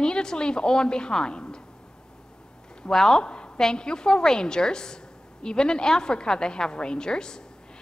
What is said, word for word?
needed to leave Owen behind. Well, thank you for rangers. Even in Africa they have rangers.